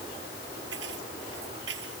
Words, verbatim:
(no speech)